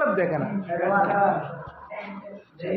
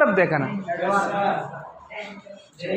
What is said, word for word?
देखना।